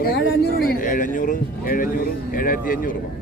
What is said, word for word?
ഏഴഞ്ഞൂറ് ഏഴഞ്ഞൂറ് ഏഴായിരത്തി അഞ്ഞൂറ് രൂപ.